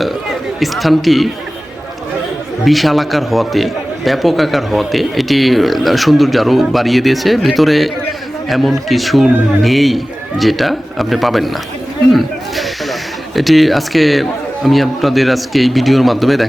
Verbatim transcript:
স্থানটি বিশাল আকার হওয়াতে, ব্যাপক আকার হওয়াতে এটি সৌন্দর্য আরও বাড়িয়ে দিয়েছে। ভিতরে এমন কিছু নেই যেটা আপনি পাবেন না। হুম এটি আজকে আমি আপনাদের আজকে এই ভিডিওর মাধ্যমে